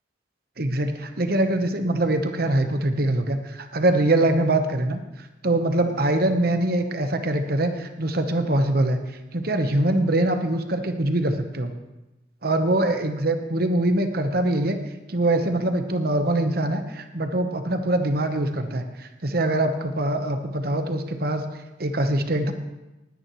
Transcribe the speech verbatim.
Exactly exactly. लेकिन अगर जैसे मतलब ये तो खैर हाइपोथेटिकल हो गया, अगर रियल लाइफ में बात करें ना, तो मतलब आयरन मैन ही एक ऐसा कैरेक्टर है जो सच में पॉसिबल है, क्योंकि यार ह्यूमन ब्रेन आप यूज करके कुछ भी कर सकते हो। और वो एग्जैक्ट पूरे मूवी में करता भी यही है कि वो ऐसे मतलब एक तो नॉर्मल इंसान है, बट वो अपना पूरा दिमाग यूज करता है। जैसे अगर आपको पा- आपको पता हो तो उसके पास एक असिस्टेंट